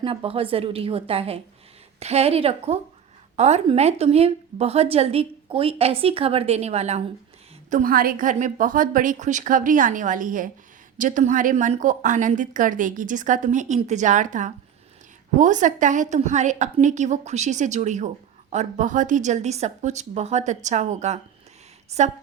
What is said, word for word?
रखना बहुत ज़रूरी होता है। धैर्य रखो और मैं तुम्हें बहुत जल्दी कोई ऐसी खबर देने वाला हूँ। तुम्हारे घर में बहुत बड़ी खुशखबरी आने वाली है जो तुम्हारे मन को आनंदित कर देगी, जिसका तुम्हें इंतज़ार था। हो सकता है तुम्हारे अपने की वो खुशी से जुड़ी हो और बहुत ही जल्दी सब कुछ बहुत अच्छा होगा। सब